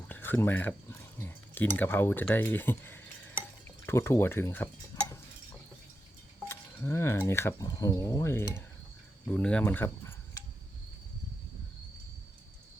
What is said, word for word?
ขึ้นมาครับกินกะเพราจะได้ทั่วๆถึงครับอ่านี่ครับโอ้ยดูเนื้อมันครับ